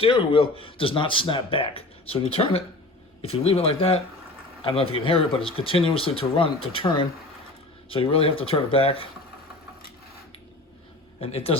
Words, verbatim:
steering wheel does not snap back. So when you turn it, if you leave it like that, I don't know if you can hear it, but it's continuously to run, to turn. So you really have to turn it back. And it doesn't